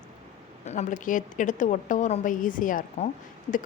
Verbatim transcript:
நம்மளுக்கு ஏ எடுத்து ஒட்டவும் ரொம்ப ஈஸியாக இருக்கும். இதுக்கு